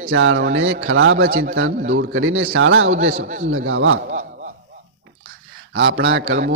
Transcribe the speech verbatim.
વિચારોને ખરાબ ચિંતન દૂર કરીને સારા ઉદ્દેશો લગાવવા. આપણા કર્મો